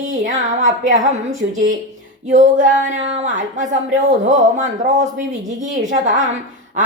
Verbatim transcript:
ീനാമപ്യഹം ശുചി യോഗാനാം ആത്മസംരോധോ മന്ത്രോസ്മി വിജിഗീഷതാം